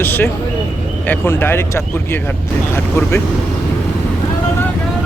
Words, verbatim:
এখন ডাইরেক্ট চাঁদপুর গিয়ে ঘাট ঘাট করবে।